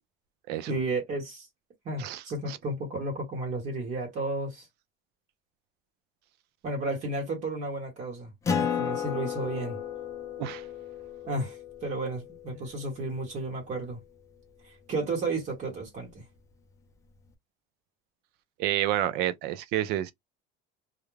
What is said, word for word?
Eso. Sí, es, se notó un poco loco como él los dirigía a todos. Bueno, pero al final fue por una buena causa. Al final sí lo hizo bien. Ah, pero bueno, me puso a sufrir mucho, yo me acuerdo. ¿Qué otros ha visto? ¿Qué otros? Cuente. Eh, bueno, eh, es que ese es